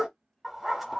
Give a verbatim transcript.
(no speech)